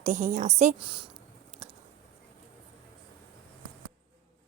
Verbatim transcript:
हैं यहाँ से।